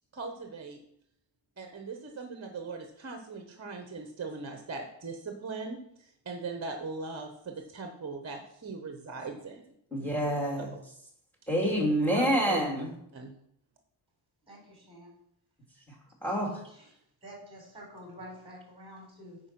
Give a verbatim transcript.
cultivate, and, and this is something that the Lord is constantly trying to instill in us, that discipline and then that love for the temple that he resides in. Yes. Amen. Amen. Thank you, Shan. Oh. That just circled right back around to